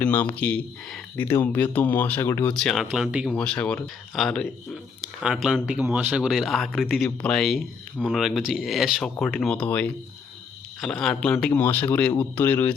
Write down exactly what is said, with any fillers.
নাম কি? দ্বিতীয় বৃহত্তম মহাসাগরটি হচ্ছে আটলান্টিক মহাসাগর। আর আটলান্টিক মহাসাগরের আকৃতিটি প্রায় মনে রাখবে যে এস অক্ষরটির মতো হয়। আর আটলান্টিক মহাসাগরের উত্তরে রয়েছে